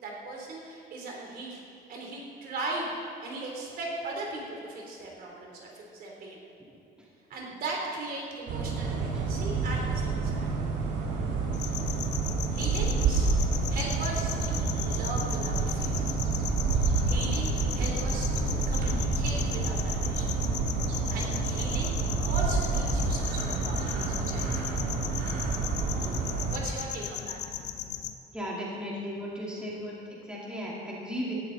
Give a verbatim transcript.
that person is he and he tried and he expects other people to fix their problems or fix their pain, and that creates emotional dependency and disease. Healings help us to love without fear. Healing help us to communicate without ambition, and healing also teaches you some sort of boundaries of charity. What's your take on that? Yeah, definitely. What you said, what exactly I agree with.